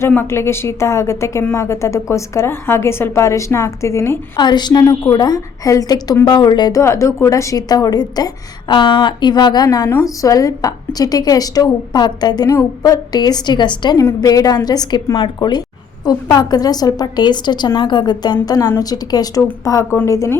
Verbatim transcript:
ಅಂದರೆ ಮಕ್ಕಳಿಗೆ ಶೀತ ಆಗುತ್ತೆ, ಕೆಮ್ಮಾಗುತ್ತೆ, ಅದಕ್ಕೋಸ್ಕರ ಹಾಗೆ ಸ್ವಲ್ಪ ಅರಿಶಿನ ಹಾಕ್ತಿದ್ದೀನಿ. ಅರಿಶಿನೂ ಕೂಡ ಹೆಲ್ತಿಗೆ ತುಂಬ ಒಳ್ಳೆಯದು, ಅದು ಕೂಡ ಶೀತ ಹೊಡೆಯುತ್ತೆ. ಇವಾಗ ನಾನು ಸ್ವಲ್ಪ ಚಿಟಿಕೆಯಷ್ಟು ಉಪ್ಪು ಹಾಕ್ತಾಯಿದ್ದೀನಿ. ಉಪ್ಪು ಟೇಸ್ಟಿಗಷ್ಟೇ, ನಿಮಗೆ ಬೇಡ ಅಂದರೆ ಸ್ಕಿಪ್ ಮಾಡ್ಕೊಳ್ಳಿ. ಉಪ್ಪು ಹಾಕಿದ್ರೆ ಸ್ವಲ್ಪ ಟೇಸ್ಟ್ ಚೆನ್ನಾಗಾಗುತ್ತೆ ಅಂತ ನಾನು ಚಿಟಿಕೆಯಷ್ಟು ಉಪ್ಪು ಹಾಕ್ಕೊಂಡಿದ್ದೀನಿ.